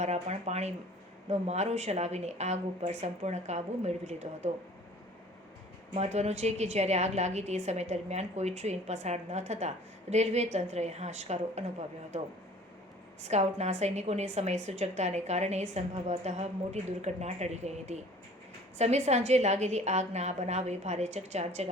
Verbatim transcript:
દ્વારા પણ પાણીનો મારો ચલાવીને આગ ઉપર સંપૂર્ણ કાબૂ મેળવી લીધો હતો. મહત્વનું છે કે જ્યારે આગ લાગી તે સમય દરમિયાન કોઈ ટ્રેન પસાર ન થતાં રેલવે તંત્રએ હાશકારો અનુભવ્યો હતો. સ્કાઉટના સૈનિકોની સમય સૂચકતાને કારણે સંભવતઃ મોટી દુર્ઘટના ટળી ગઈ હતી. સમય સાંજે લાગેલી આગના બનાવે ભારે ચકચાર જગાવી